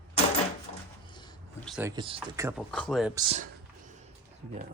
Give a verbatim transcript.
Looks like it's just a couple clips. Yeah.